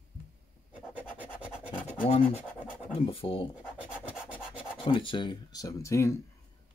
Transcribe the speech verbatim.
one, number four, twenty-two, seventeen.